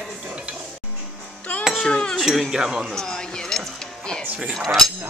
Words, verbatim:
Chewing, chewing gum on them. Oh yeah, that's, yeah. That's really crap.